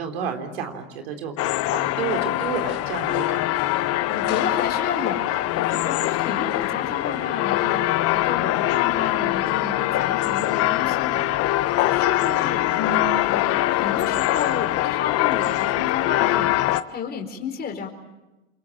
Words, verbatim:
有多少人讲了，觉得就丢了就丢了这样的一个。我觉得还是要有的，我肯定得加上问题的话，它有点亲切的这样。